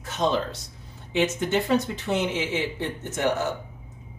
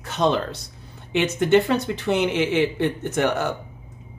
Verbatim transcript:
colors. It's the difference between, it, it, it, it's a, a